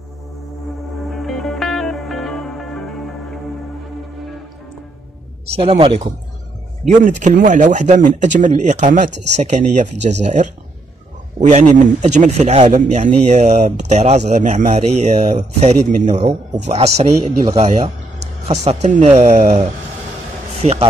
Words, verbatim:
السلام عليكم. اليوم نتكلموا على واحدة من أجمل الإقامات السكنية في الجزائر، ويعني من أجمل في العالم، يعني بطراز معماري فريد من نوعه وعصري للغاية، خاصة في